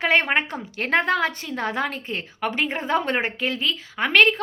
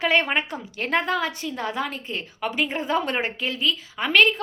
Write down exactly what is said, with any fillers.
மக்களே வணக்கம். என்னதான் ஆச்சு இந்த அதானிக்கு அப்படிங்கிறது தான் உங்களோட கேள்வி. அமெரிக்கா